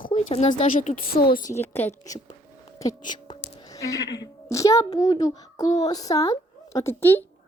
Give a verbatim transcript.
знаходиться. У нас навіть тут соус є, кетчуп. Кетчуп. Я буду круасан, отакий,